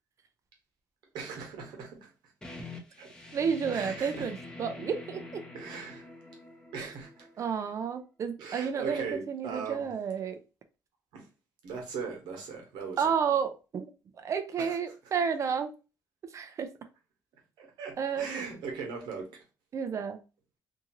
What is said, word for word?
They do it. They could fuck me. Aw, are you not okay, going to continue um, the joke? That's it. That's it. That was oh, it. Okay. Fair enough. Fair enough. Um, okay, knock knock. Who's there?